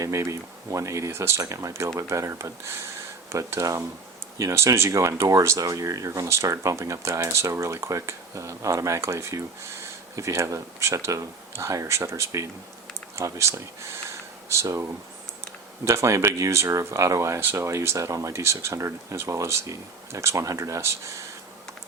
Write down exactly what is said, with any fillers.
maybe one eightieth of a second might be a little bit better, but but um, you know, as soon as you go indoors though, you're, you're going to start bumping up the I S O really quick uh, automatically if you if you have it set to a higher shutter speed, obviously. So definitely a big user of auto I S O. I use that on my D six hundred as well as the X one hundred S.